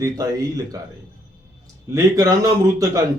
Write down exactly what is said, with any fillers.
देता येईल का रे? लेकरांना मृतकांची